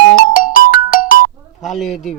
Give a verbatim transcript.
ফালিয়ে দিবে।